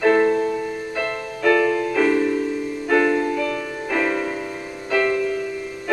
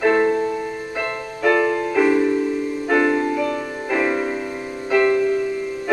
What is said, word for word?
(no speech)